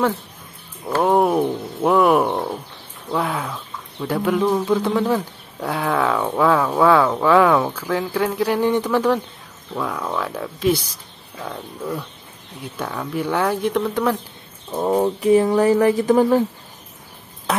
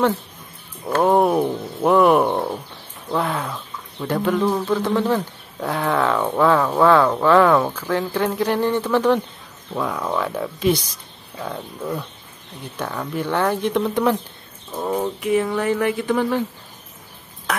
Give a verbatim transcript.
teman. Oh, wow, wow, udah berlumpur teman-teman. Wow, wow, wow, wow, keren, keren, keren ini teman-teman. Wow, ada bis. Aduh, kita ambil lagi teman-teman. Oke, yang lain lagi teman-teman.